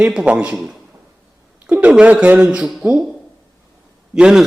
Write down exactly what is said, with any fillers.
테이프 방식으로. 근데 왜 걔는 죽고 얘는